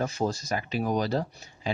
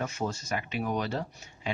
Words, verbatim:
forces acting over the